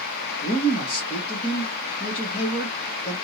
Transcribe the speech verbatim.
Who am I supposed to be, Major Hayward? An